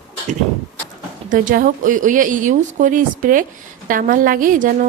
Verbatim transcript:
তো যাই হোক ওই ওই ইউজ করি স্প্রে তা আমার লাগে যেন